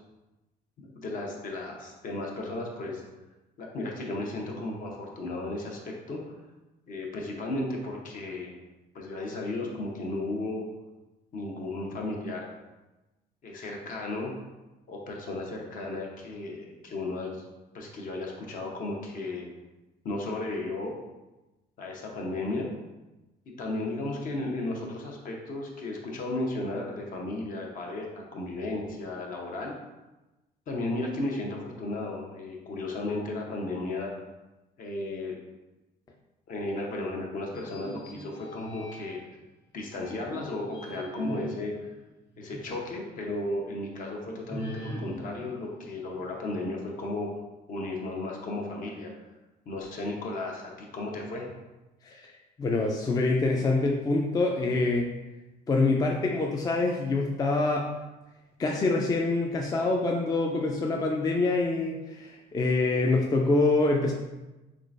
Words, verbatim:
de las, de las demás personas, pues la- mira que yo me siento como afortunado en ese aspecto, eh, principalmente porque, pues gracias a Dios, como que no hubo ningún familiar eh, cercano o persona cercana que, que uno, has- pues que yo haya escuchado como que no sobrevivió a esta pandemia. Y también digamos que en, en los otros aspectos que he escuchado mencionar de familia, de pareja, convivencia, laboral, también mira que me siento afortunado. Eh, curiosamente la pandemia, eh, en, bueno, en algunas personas lo que hizo fue como que distanciarlas o, o crear como ese, ese choque, pero en mi caso fue totalmente lo contrario. Lo que logró la pandemia fue como unirnos más como familia. No sé, Nicolás, ¿a ti cómo te fue? Bueno, súper interesante el punto. Eh, por mi parte, como tú sabes, yo estaba casi recién casado cuando comenzó la pandemia y eh, nos tocó empezar